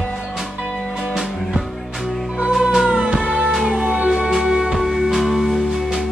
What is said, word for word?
(no speech)